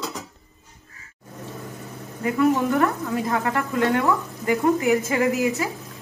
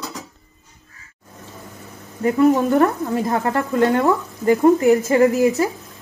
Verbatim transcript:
দেখুন বন্ধুরা, আমি ঢাকাটা খুলে নেব। দেখুন তেল ছেড়ে দিয়েছে।